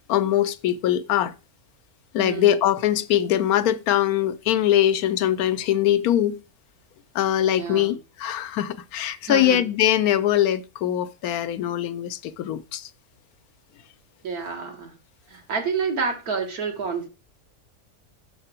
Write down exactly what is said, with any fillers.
or most people are. Like they Mm, often speak their mother tongue, English, and sometimes Hindi too, uh, like yeah. me. So yet they never let go of their, you know, linguistic roots. Yeah. I think like that cultural con